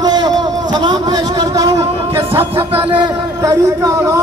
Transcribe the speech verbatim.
सलाम पेश करता हूँ कि सबसे पहले तहरीक